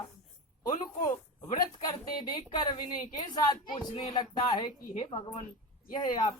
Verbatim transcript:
उनको व्रत करते देखकर विनय के साथ पूछने लगता है कि हे भगवान, यह आप